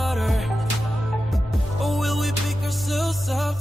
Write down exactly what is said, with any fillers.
Or will we pick ourselves up?